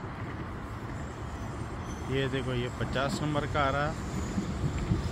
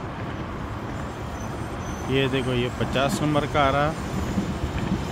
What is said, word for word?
ये देखो ये पचास नंबर का आ रहा।